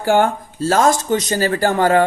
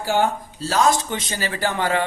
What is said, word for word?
का last question है बेटा हमारा